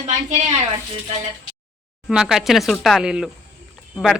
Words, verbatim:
మంచిగానే కనబడుతుంది కళ్ళకి. మాకు వచ్చిన చుట్టాలు ఇల్లు